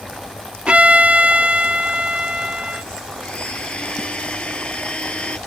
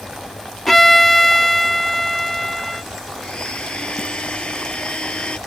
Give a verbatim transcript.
(no speech)